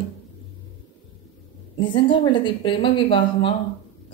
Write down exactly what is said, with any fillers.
నిజంగా వీళ్ళది ప్రేమ వివాహమా